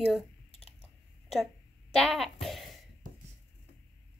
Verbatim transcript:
you. Tack, tack.